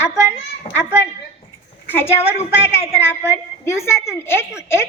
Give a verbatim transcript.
आपण आपण ह्याच्यावर उपाय काय तर आपण दिवसातून एक एक